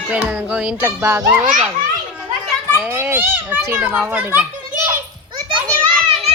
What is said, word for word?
పోయినాకో ఇంట్లోకి బాగో బాగు ఏ వచ్చిండు మావాడిగా